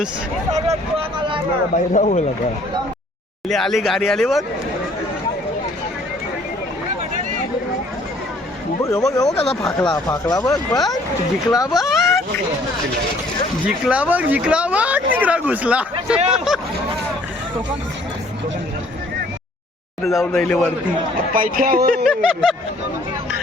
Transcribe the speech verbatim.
आली आली गाडी आली बघ बघ बघ बघ कसा फाकला फाकला बघ बघ जिंकला बघ जिंकला बघ जिंकला बघ तिकडा घुसला जाऊन राहिले वरती पायथ्यावर